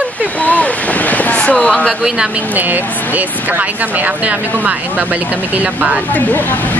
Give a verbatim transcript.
So, ang gagawin namin next is kakain kami. After namin kumain, babalik kami kay Lapat.